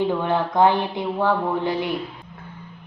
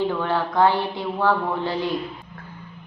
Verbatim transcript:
डोळा काय तेव्हा बोलले.